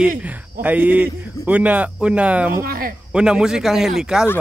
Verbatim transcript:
hay una, una, una música angelical.